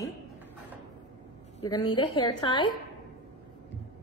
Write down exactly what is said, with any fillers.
You're gonna need a hair tie.